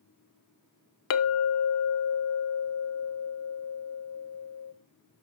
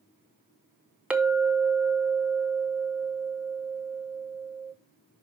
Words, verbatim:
(no speech)